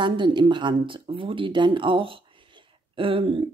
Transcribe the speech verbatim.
standen im Rand, wo die dann auch ähm,